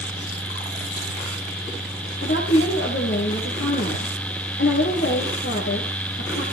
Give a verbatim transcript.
Without the many other ways of economy, and a little way farther,